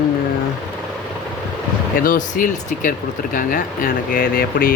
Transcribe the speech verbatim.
ஏதோ seal sticker கொடுத்துருக்காங்க. எனக்கு இது எப்படி